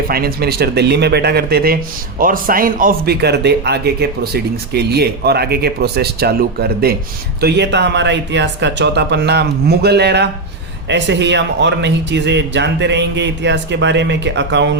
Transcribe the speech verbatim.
Finance minister Delhi में बैठा करते थे और साइन ऑफ भी कर दे आगे के प्रोसीडिंग्स के लिए और आगे के प्रोसेस चालू कर दे। तो ये था हमारा इतिहास का चौथा पन्ना, मुगल एरा। ऐसे ही हम और नई चीज़ें जानते रहेंगे इतिहास के बारे में कि अकाउंट